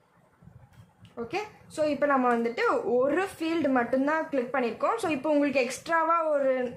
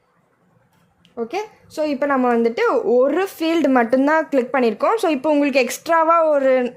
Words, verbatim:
Okay, so இப்போ நம்ம வந்துட்டு ஒரு ஃபீல்டு மட்டும்தான் கிளிக் பண்ணியிருக்கோம். ஸோ இப்போ உங்களுக்கு எக்ஸ்ட்ராவாக ஒரு